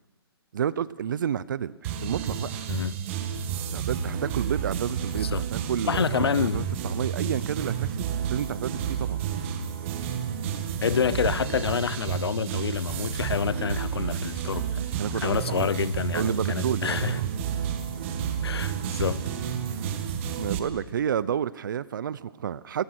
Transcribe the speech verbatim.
زي ما انت قلت لازم نعتدل في المطلق بقى. تعتدل، هتاكل بيض اعتدل في البيض، بالظبط. هتاكل واحنا كمان في الطعميه ايا كان اللي هتاكله لازم تعتدل فيه طبعا. هي الدنيا كده، حتى كمان احنا بعد عمر طويل لما نموت في حيوانات ثانيه احنا كنا في التربه، حيوانات صغيره جدا يعني كانت بالظبط. ما بقول لك هي دوره حياه، فانا مش مقتنع حتى